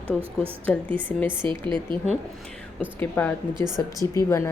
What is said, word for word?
तो उसको जल्दी से मैं सेक लेती हूँ। उसके बाद मुझे सब्ज़ी भी बना